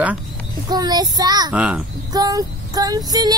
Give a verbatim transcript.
Começar ah. com, com